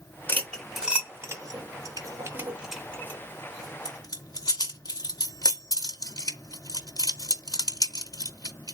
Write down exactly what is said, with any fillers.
(no speech)